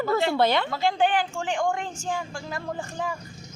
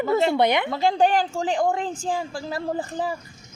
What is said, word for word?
Gusto ba yan? Maganda yan, kulay orange yan, pag namulaklak.